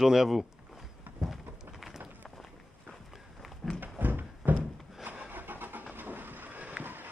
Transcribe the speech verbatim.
Bonne journée à vous.